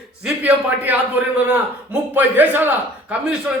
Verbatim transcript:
CPM party ఆధ్వర్యంలోన ముప్పై దేశాల కమ్యూనిస్టుల